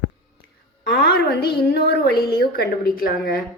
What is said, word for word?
R வந்து இன்னொரு வழியிலையும் கண்டுபிடிக்கலாங்க.